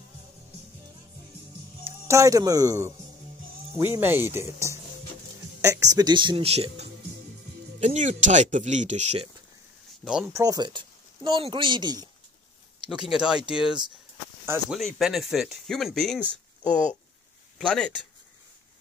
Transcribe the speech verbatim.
Taidamu! We made it. Expedition ship. A new type of leadership. Non-profit. Non-greedy. Looking at ideas as will they benefit human beings or planet?